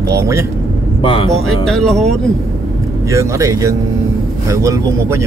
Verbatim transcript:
Còn quá nhé. Bà. Còn ấy cái lo hôn. Dương ở đây dương thời quân vung một cái nhà